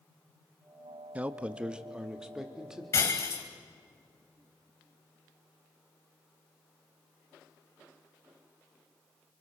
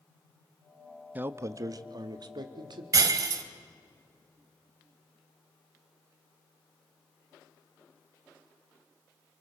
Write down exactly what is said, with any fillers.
Cow punchers aren't expected to.